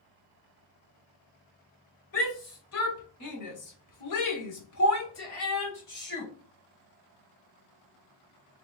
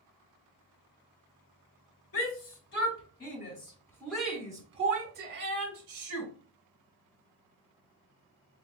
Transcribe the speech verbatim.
Mister Penis, please point and shoot.